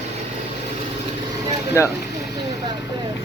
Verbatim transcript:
No.